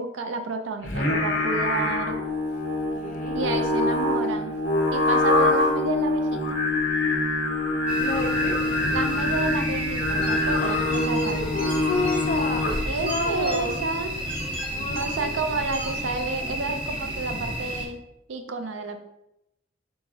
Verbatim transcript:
La protagonista lo va a cuidar y ahí se enamoran y pasa por las medias de la viejita. Las medias de la viejita, esa, o sea, como la que sale, esa es como que la parte icona de la